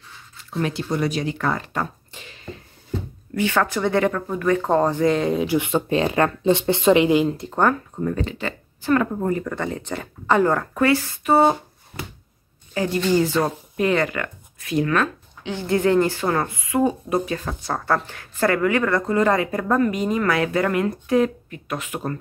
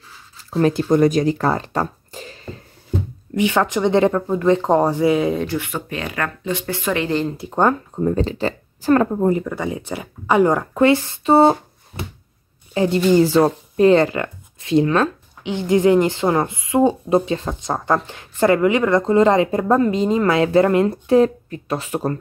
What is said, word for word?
come tipologia di carta. Vi faccio vedere proprio due cose, giusto per lo spessore è identico, eh? Come vedete sembra proprio un libro da leggere. Allora, questo è diviso per film, i disegni sono su doppia facciata, sarebbe un libro da colorare per bambini ma è veramente piuttosto complicato.